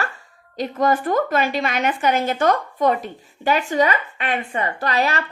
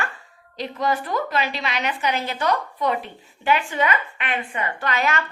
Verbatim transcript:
Equals to twenty minus करेंगे तो forty. That's your answer. तो आया